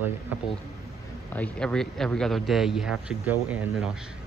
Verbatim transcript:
like Apple, like every every other day you have to go in and I'll